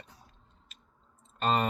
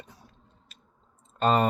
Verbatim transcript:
Um,